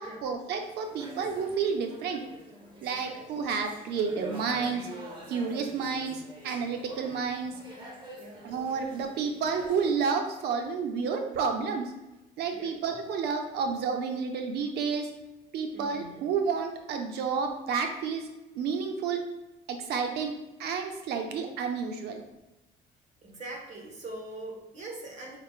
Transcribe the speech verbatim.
Perfect for people who feel different, like who have creative minds, curious minds, analytical minds, or the people who love solving weird problems, like people who love observing little details, people who want a job that feels meaningful, exciting, and slightly unusual. Exactly. So, yes, and